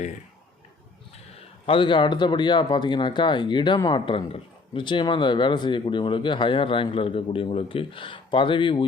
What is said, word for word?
அதுக்கு அடுத்தபடியாக பார்த்திங்கனாக்கா இடமாற்றங்கள். நிச்சயமாக அந்த வேலை செய்யக்கூடியவங்களுக்கு, ஹையர் ரேங்கில் இருக்கக்கூடியவங்களுக்கு பதவி